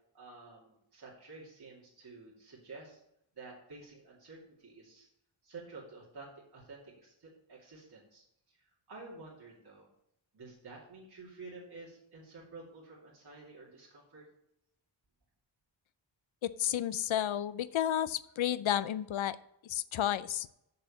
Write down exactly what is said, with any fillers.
Um, Sartre seems to suggest that facing uncertainty is central to authentic, authentic exi- existence. I wonder though, does that mean true freedom is inseparable from anxiety or discomfort? It seems so because freedom implies choice.